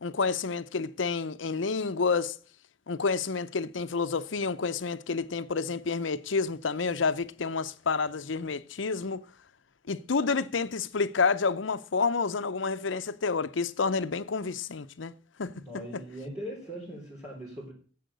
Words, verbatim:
um conhecimento que ele tem em línguas, um conhecimento que ele tem em filosofia, um conhecimento que ele tem, por exemplo, em hermetismo também. Eu já vi que tem umas paradas de hermetismo. E tudo ele tenta explicar de alguma forma usando alguma referência teórica. Isso torna ele bem convincente, né? Não, e é interessante, né, você saber sobre